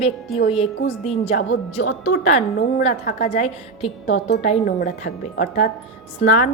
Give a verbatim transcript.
ব্যক্তি ওই একুশ দিন যাবৎ যতটা নোংরা থাকা যায় ঠিক ততটাই নোংরা থাকবে। অর্থাৎ স্নান